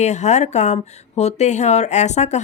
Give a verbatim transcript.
हर काम होते हैं और ऐसा कहा